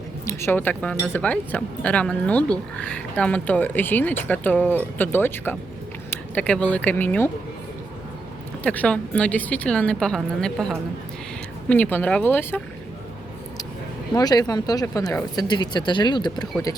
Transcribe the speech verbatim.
що так воно називається, рамен нудл. Там то жіночка, то, то дочка. Таке велике меню. Так що, ну, дійсно непогано, непогано. Мені понравилося. Може і вам теж понравиться. Дивіться, навіть люди приходять.